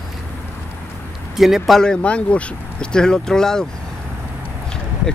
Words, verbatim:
Tiene palo de mangos. Este es el otro lado.